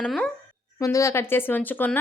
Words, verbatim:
మనము ముందుగా కట్ చేసి ఉంచుకున్న